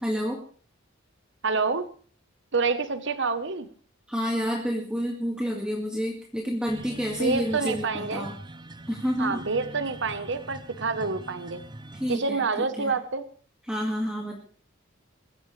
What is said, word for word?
Hello. Hello. तुरई की सब्जी खाओगी? हाँ यार, बिल्कुल भूख लग रही है मुझे। लेकिन बनती कैसे ये भेज तो मुझे नहीं नहीं पाएंगे। पता। हाँ, भेज तो नहीं पाएंगे पर सिखा जरूर पाएंगे। ठीक किचन है, में आ जाओ ठीक इसी है। बात पे। हाँ हाँ हाँ, बत,